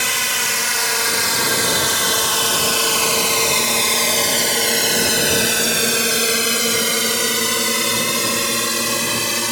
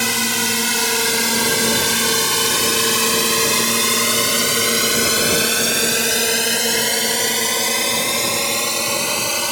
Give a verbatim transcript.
(no speech)